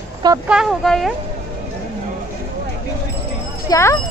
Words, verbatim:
कब का होगा ये? क्या